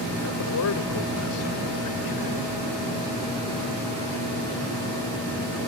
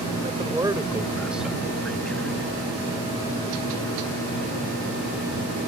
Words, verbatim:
the vertical mess.